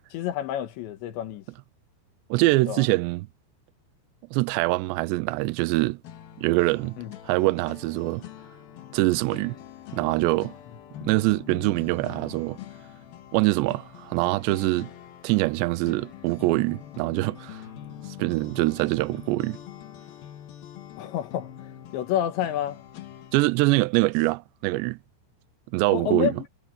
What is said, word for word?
其实还蛮有趣的这段历史。我记得之前是台湾吗？还是哪里？就是有一个人还问他是说这是什么鱼，然后他就那个是原住民就回答他说忘记什么了，然后他就是听起来很像是吴郭鱼，然后就变成就是在这叫吴郭鱼。有这道菜吗？就是就是那个那个鱼啊，那个鱼，你知道吴郭鱼吗？